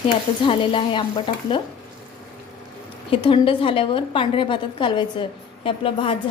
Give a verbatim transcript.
हे आता झालेलं आहे आंबट आपलं. हे थंड झाल्यावर पांढऱ्या भातात कालवायचं. हे आपला भात